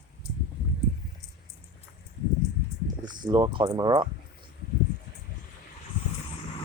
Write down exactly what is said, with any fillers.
This is Lower Collymore Rock.